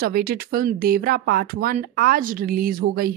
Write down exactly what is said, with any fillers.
awaited film देवरा part one आज release हो गई